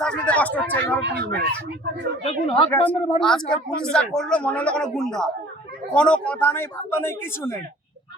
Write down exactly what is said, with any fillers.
শ্বাস নিতে কষ্ট হচ্ছে, এইভাবে পুলিশ মেরেছে। আজকে পুলিশ যা করলো মনে হলো কোনো গুন্ডা, কোনো কথা নেই, বার্তা নেই, কিছু নেই।